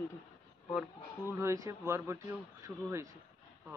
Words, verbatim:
ফুল হয়েছে, বরবটিও শুরু হয়েছে।